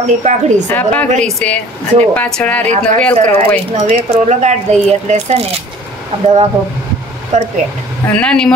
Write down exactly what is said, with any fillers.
પાઘડી છે, આ પાઘડી છે અને પાછળ આ રીતનો વેલક્રો હોય, વેલક્રો લગાડી દઈએ એટલે છે ને આપણે વાઘો પરફેક્ટ નાની